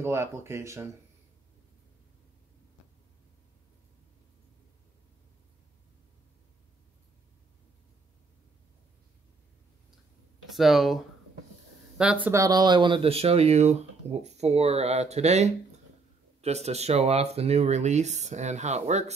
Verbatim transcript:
single application. So that's about all I wanted to show you for uh, today, just to show off the new release and how it works.